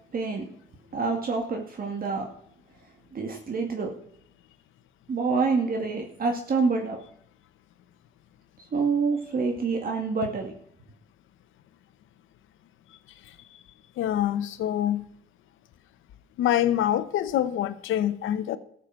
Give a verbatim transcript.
pain of chocolate from the this little boy in grey are stumbled up, so flaky and buttery. Yeah, so my mouth is a watering and